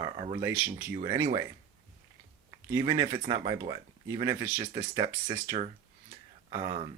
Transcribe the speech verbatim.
a relation to you in any way, even if it's not by blood, even if it's just a stepsister, um,